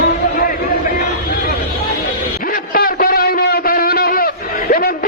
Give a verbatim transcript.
গ্রেপ্তার করা হয়নি, তারা আনা হলো এবং